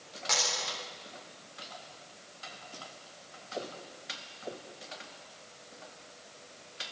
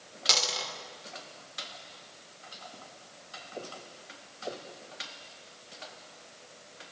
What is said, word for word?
(no speech)